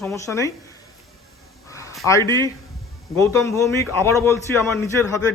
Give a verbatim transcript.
সমস্যা নেই। আইডি গৌতম ভৌমিক, আবারও বলছি আমার নিজের হাতে